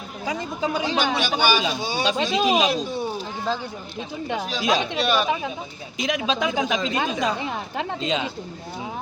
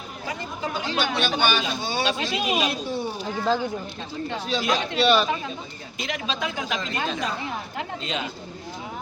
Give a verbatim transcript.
Kanibog ka marin mo yang kuasa ko. Tapi dito na po. Bagi-bagi dong. Dito na. Iya. Tidak dibatalkan tapi dito na. Iya.